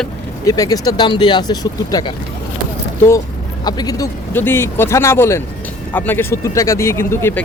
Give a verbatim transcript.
এই প্যাকেজটার দাম দেওয়া আছে সত্তর টাকা। তো আপনি কিন্তু যদি কথা না বলেন আপনাকে সত্তর টাকা দিয়ে কিন্তু এই